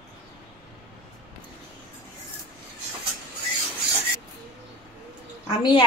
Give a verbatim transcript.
আমি